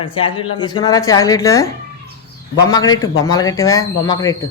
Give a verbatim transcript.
చాక్లెట్లు తీసుకున్నారా? చాక్లెట్లు బొమ్మ అక్కడ ఇట్టు, బొమ్మలు కట్టివా? బొమ్మ అక్కడ ఇట్టు.